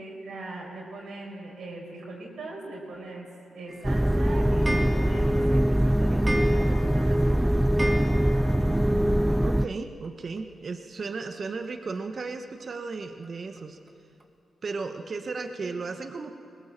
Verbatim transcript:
Le ponen eh, frijolitos, le ponen eh, salsa y... Ok, ok. Es, suena, suena rico. Nunca había escuchado de, de esos. Pero, ¿qué será? ¿Que lo hacen como